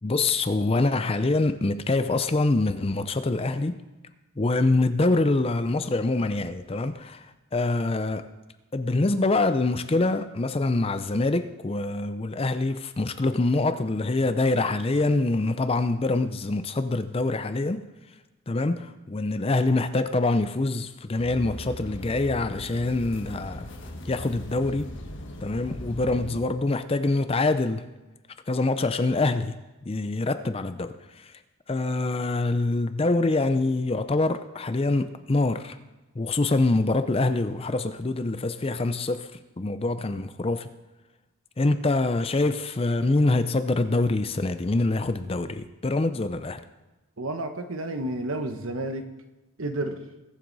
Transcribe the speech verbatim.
بص، هو انا حاليا متكيف اصلا من ماتشات الاهلي ومن الدوري المصري عموما، يعني تمام. آه بالنسبه بقى للمشكله مثلا مع الزمالك و- والاهلي في مشكله النقط اللي هي دايره حاليا، وان طبعا بيراميدز متصدر الدوري حاليا، تمام. وان الاهلي محتاج طبعا يفوز في جميع الماتشات اللي جايه علشان آه، ياخد الدوري، تمام. وبيراميدز برضه محتاج انه يتعادل في كذا ماتش عشان الاهلي يرتب على الدوري. آه، الدوري يعني يعتبر حاليا نار، وخصوصا مباراة الأهلي وحرس الحدود اللي فاز فيها خمسة صفر. الموضوع كان خرافي. أنت شايف آه، مين هيتصدر الدوري السنة دي؟ مين اللي هياخد الدوري، بيراميدز ولا الأهلي؟ وانا اعتقد يعني ان لو الزمالك قدر